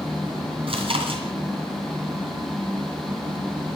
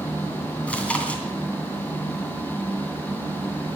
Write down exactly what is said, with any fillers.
(no speech)